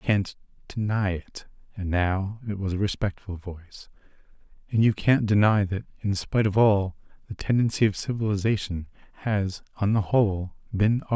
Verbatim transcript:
can't deny it. And now it was a respectful voice. And you can't deny that, in spite of all, the tendency of civilization has, on the whole, been